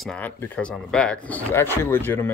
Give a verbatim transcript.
It's not, because on the back, this is actually legitimate